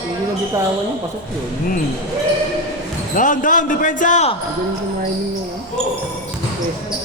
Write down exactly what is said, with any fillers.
Hindi na bitawan yung pasok yun. Hmm. Down, down, depensa! Magaling sa mining mo.